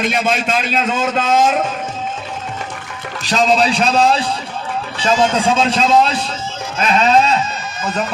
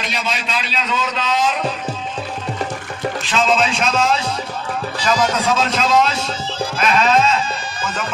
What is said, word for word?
ताड़ियां भाई ताड़ियां जोरदार। शाबाश भाई शाबाश शाबाश सबर शाबाश।